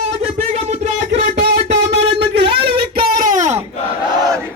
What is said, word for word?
ಬೀಗ ಮುದ್ರೆ ಹಾಕಿರೋ ಟಾಟಾ ಮ್ಯಾನೇಜ್ಮೆಂಟ್ಗೆ ಹೇಳಿ ಧಿಕ್ಕಾರ.